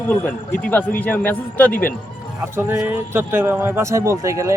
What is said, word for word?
বলবেন, ইতিবাচক হিসেবে মেসেজটা দিবেন। আসলে চট্টগ্রামের ভাষায় বলতে গেলে